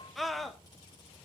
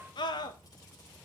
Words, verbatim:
Ah!